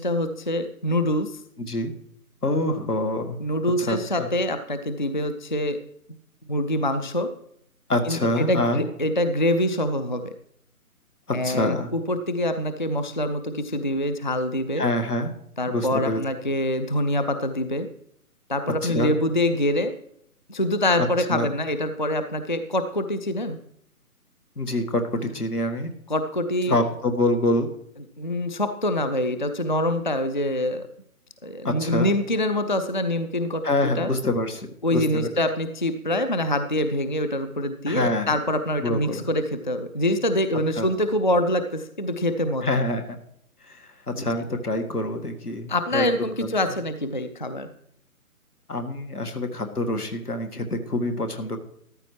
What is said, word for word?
টা হচ্ছে নুডলস। জি। ওহো! নুডলস আচ্ছা, এর আচ্ছা। সাথে আপনাকে দিবে হচ্ছে মুরগি মাংস। কিন্তু আচ্ছা, এটা গ্রে আর? এটা গ্রেভি সহ হবে। আচ্ছা। অ্যান্ড উপর থেকে আপনাকে মসলার মতো কিছু দিবে, ঝাল দিবে। হ্যাঁ, হ্যাঁ। তারপর বুঝতে পেরেছি। আপনাকে ধনিয়া পাতা দিবে। তারপর আপনি আচ্ছা। লেবু দিয়ে গেড়ে শুধু তারপরে আচ্ছা। খাবেন না। এটার পরে আপনাকে কটকটি চিনেন? জি, কটকটি চিনি আমি। কটকটি শক্ত গোল, গোল। উম শক্ত না ভাই। এটা হচ্ছে নরমটা ওই যে এ নি আচ্ছা। নিমকিনের মতো আছে না নিমকিন হ্যাঁ, হ্যাঁ। কটকটিটা? বুঝতে পারছি, ওই বুঝতে জিনিসটা পেরেছি। আপনি চিপড়ায় মানে হাত দিয়ে ভেঙে ওইটার উপরে দিয়ে হ্যাঁ, তারপর আপনার ওইটা মিক্স পুরোপুরি। করে খেতে হবে। জিনিসটা দেখ মানে আচ্ছা। শুনতে খুব অড লাগতেছে কিন্তু খেতে মজা। হ্যাঁ, হ্যাঁ, হ্যাঁ। আচ্ছা জি। আমি তো ট্রাই করব দেখি। আপনার যাক এরকম কিছু দুর্দান্ত। আছে নাকি ভাই খাবার? আমি আসলে খাদ্য রসিক। আমি খেতে খুবই পছন্দ